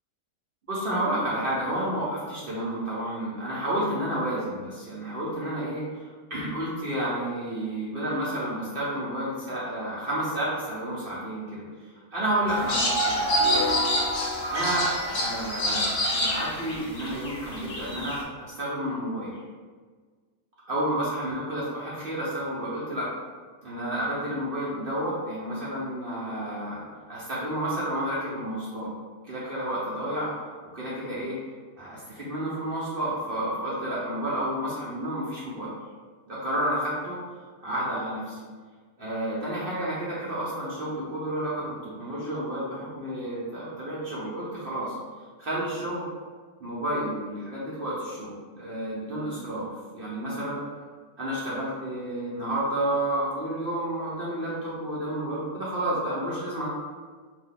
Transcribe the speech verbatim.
بُص أنا هاقول لك على حاجة، هو أنا ما وقّفتش تمامًا طبعًا، أنا حاولت إن أنا أوازن، بس يعني حاولت إن أنا إيه، قُلت يعني بدل مثلًا ما باستخدم الموبايل سا آآ خمس ساعات أستخدمه ساعتين كده. أنا هاقول لك على حاجة، يعني أنا آآ ساعات في إن أنا يومي كان بيبدأ إن أنا أستخدم الموبايل، أول ما باصحى من النوم كده صباح الخير أستخدم الموبايل، قُلت لأ، أنا أبدِّل الموبايل دوّة يعني مثلًا آه، أستخدمه مثلًا وأنا راكب المواصلات، كده، كده وقت ضايع وكده، كده إيه، هاستفيد منه في المواصلات، ف فقُلت لأ، الموبايل أول ما أصحى من النوم ما فيش موبايل، ده قرار أنا خدته عهد على نفسي. آآ تاني حاجة أنا كده، كده أصلًا شغلي كُلّه له علاقة بالتكنولوجيا والموبايل بحُكم ط طبيعة شغلي، قُلت خلاص خلّي الشغل موبايل والحاجات ديّة وقت الشغل آآ بدون إسراف، يعني مثلًا أنا اشتغلت النهارده طول اليوم قدّام اللابتوب وقدّام الموبايل وكده خلاص بقى ما لوش لازمة